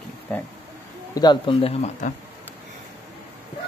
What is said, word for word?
Cuidado para não derramar, tá?